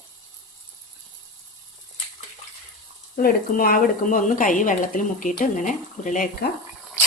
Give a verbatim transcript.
നമ്മൾ എടുക്കുമ്പോൾ മാവ് എടുക്കുമ്പോൾ ഒന്ന് കൈ വെള്ളത്തിൽ മുക്കിയിട്ട് ഇങ്ങനെ ഉരുളയൊക്കെ